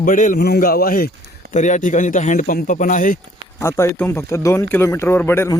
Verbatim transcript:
बडेल म्हणून गाव आहे, तर या ठिकाणी त्या हँडपंप पण आहे. आता इथून फक्त दोन किलोमीटरवर बडेल